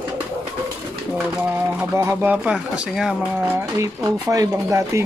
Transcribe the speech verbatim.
So mga haba-haba pa kasi nga mga eight oh five ang dating.